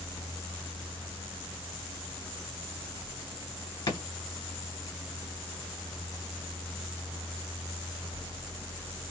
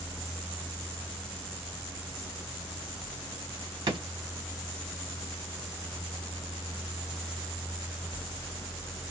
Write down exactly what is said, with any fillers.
(no speech)